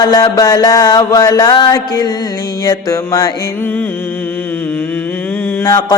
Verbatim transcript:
بلى ولكن ليطمئن